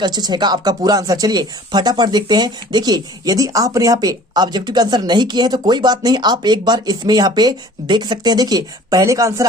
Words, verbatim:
Question छह का आपका पूरा आंसर। चलिए फटाफट देखते हैं। देखिए यदि आपने यहाँ पे ऑब्जेक्टिव का आंसर नहीं किया है तो कोई बात नहीं, आप एक बार इसमें यहाँ पे देख सकते हैं। देखिए पहले का आंसर